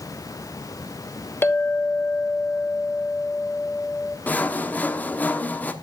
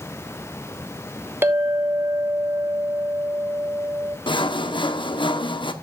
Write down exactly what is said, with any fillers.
(no speech)